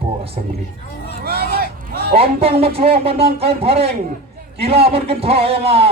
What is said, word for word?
po assembly. Om tang machuang manang kan pareng kila man kan thoy nga